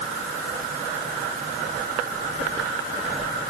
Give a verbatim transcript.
(no speech)